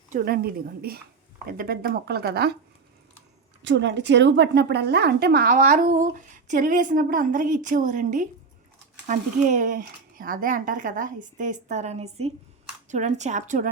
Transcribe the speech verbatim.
చూడండి ఇదిగోండి పెద్ద పెద్ద మొక్కలు కదా, చూడండి చెరువు పట్టినప్పుడల్లా అంటే మా వారు చెరువు వేసినప్పుడు అందరికీ ఇచ్చేవారండి, అందుకే అదే అంటారు కదా ఇస్తే ఇస్తారనేసి. చూడండి చేప చూడండి